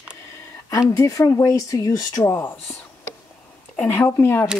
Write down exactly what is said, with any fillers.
on different ways to use straws. And help me out here.